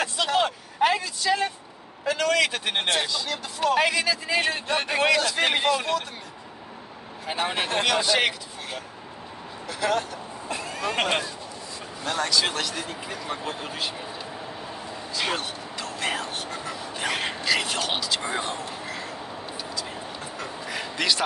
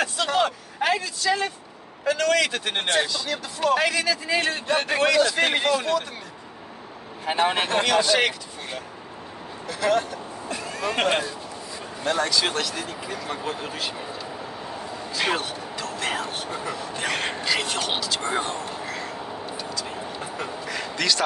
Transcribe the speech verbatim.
Het is toch mooi? Hij doet zelf een hoe heet het in de neus. Zeg toch niet op de vlog? Hij deed net een hele... Ja, de, de, hoe heet het? Telefoon hem niet. Ga je nou net niet onzeker te voelen? Mella, ik zweer dat je dit niet knipt, maar ik word een ruzie met je. Ik zweer het. Doe wel. Geef je honderd euro. Doe het weer. Die staat